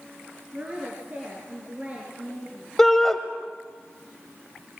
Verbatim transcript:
Marilla, fair, and gray, amazing. Philip!